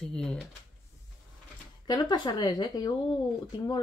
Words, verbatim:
Sí. Que no passa res, eh? Que jo ho tinc molt